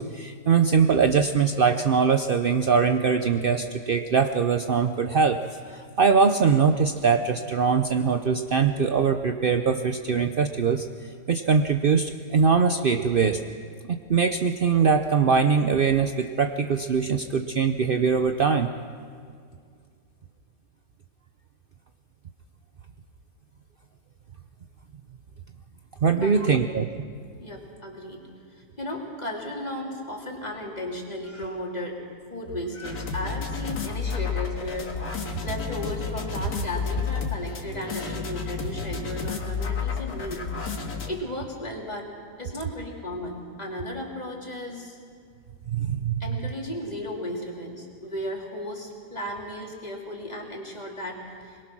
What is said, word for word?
Even simple adjustments like smaller servings or encouraging guests to take leftovers home could help. I've also noticed that restaurants and hotels tend to over-prepare buffets during festivals, which contributes enormously to waste. It makes me think that combining awareness with practical solutions could change behavior over time. What do you think? Yep, agreed. You know, cultural norms often unintentionally promoted food wastage. I have seen initiatives where leftovers from large gatherings are collected and distributed to shelters or communities in need. It works well, but is not very common. Another approach is encouraging zero waste events, where hosts plan meals carefully and ensure that